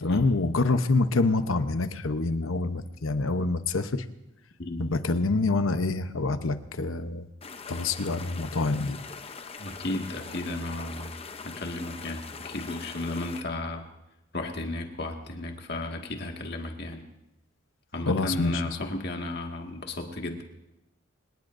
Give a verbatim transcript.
تمام. وجرب في مكان مطعم هناك حلوين، اول ما يعني اول ما تسافر يبقى كلمني وانا ايه هبعت لك آه، تفاصيل عن المطاعم دي. أكيد أكيد أنا هكلمك يعني، أكيد وش لما أنت رحت هناك وقعدت هناك فأكيد هكلمك يعني. خلاص ماشي. عامة صاحبي أنا انبسطت جدا.